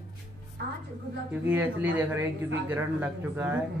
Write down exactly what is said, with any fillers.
क्योंकि इसलिए देख रहे हैं क्योंकि ग्रहण लग चुका है